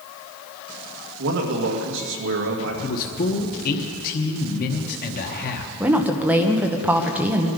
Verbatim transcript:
One of the locusts whereof I was full eighteen minutes and a half. We're not to blame for the poverty and